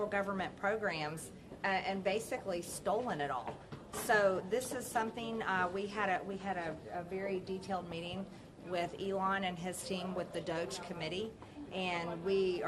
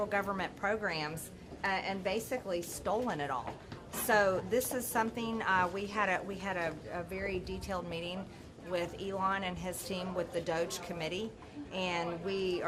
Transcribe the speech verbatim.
government programs uh, and basically stolen it all. So this is something uh, we had a we had a, a very detailed meeting with Elon and his team with the Doge committee, and we